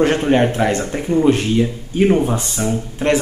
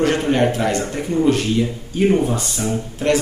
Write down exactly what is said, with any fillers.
O Projeto Olhar traz a tecnologia, inovação, traz